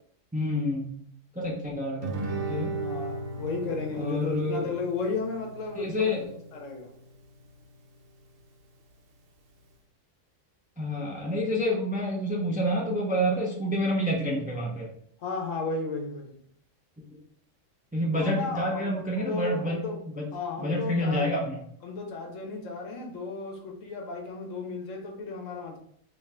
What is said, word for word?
हम्म, correct है car का। Okay. हाँ वही करेंगे, मुझे तो जितना तक और लगे वही हमें मतलब जैसे, थोड़ा सस्ता रहेगा। हाँ नहीं जैसे मैं मुझे पूछा था ना तो वो बता रहा था स्कूटी वगैरह मिल जाती रेंट पे वहाँ पे। हाँ हाँ वही वही वही। क्योंकि तो हम बजट ना कार वगैरह बुक करेंगे तो तो हम बजट तो हाँ हम बजट तो फ्रेंडली चार जाएगा अपना। हम तो चार जन ही जा रहे हैं, दो स्कूटी या बाइक हमें दो मिल जाए तो फिर हमारा